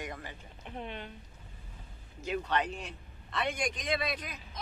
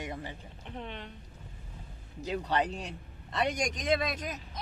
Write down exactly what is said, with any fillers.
मैं जेब खाई लिए। अरे ये के लिए बैठे